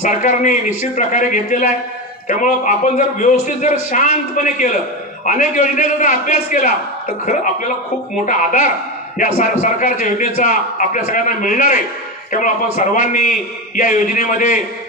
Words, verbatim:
सरकारने निश्चित प्रकारे घेतलेला आहे। त्यामुळं आपण जर व्यवस्थित जर शांतपणे केलं, अनेक योजनेचा जर अभ्यास केला तर खरं आपल्याला खूप मोठा आधार या सरकारच्या योजनेचा आपल्या सगळ्यांना मिळणार आहे। त्यामुळे आपण सर्वांनी या योजनेमध्ये